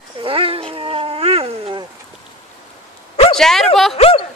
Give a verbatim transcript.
Cervo!